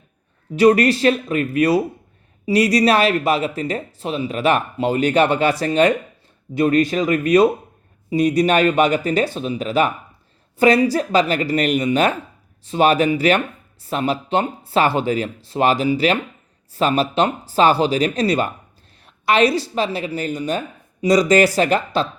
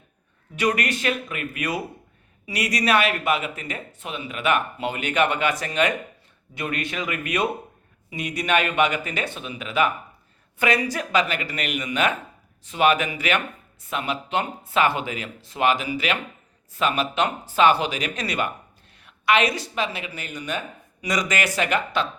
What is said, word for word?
Judicial review, നീതിന്യായ വിഭാഗത്തിൻ്റെ സ്വതന്ത്രത. മൗലിക അവകാശങ്ങൾ, ജുഡീഷ്യൽ റിവ്യൂ, നീതിന്യായ വിഭാഗത്തിൻ്റെ സ്വതന്ത്രത. ഫ്രഞ്ച് ഭരണഘടനയിൽ നിന്ന് സ്വാതന്ത്ര്യം, സമത്വം, സാഹോദര്യം. സ്വാതന്ത്ര്യം, സമത്വം, സാഹോദര്യം എന്നിവ. ഐറിഷ് ഭരണഘടനയിൽ നിന്ന് നിർദ്ദേശക തത്വം.